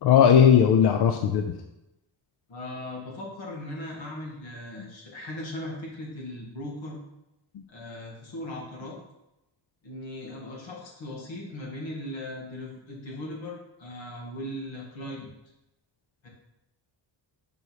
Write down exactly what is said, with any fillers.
اه، ايه هي؟ قول لي، عرفني كده. أه بفكر إن أنا أعمل آه، ش- حاجة شبه فكرة البروكر أه في سوق العقارات. إني أبقى شخص وسيط ما بين الديفلوبر والكلاينت.